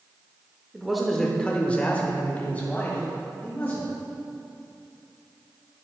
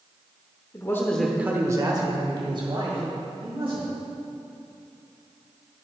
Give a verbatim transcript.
It wasn't as if Cuddy was asking him to be his wife. He wasn't.